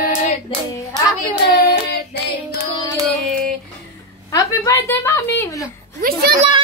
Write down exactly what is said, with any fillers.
birthday, happy birthday to you. Happy birthday, Mommy. Wish you long.